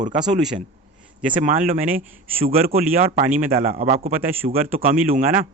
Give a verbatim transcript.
Four का solution. जैसे मान लो मैंने शुगर को लिया और पानी में डाला, अब आपको पता है शुगर तो कम ही लूँगा ना,